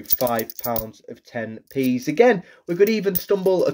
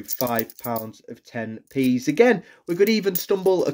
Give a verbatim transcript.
five pounds of ten p's. Again, we could even stumble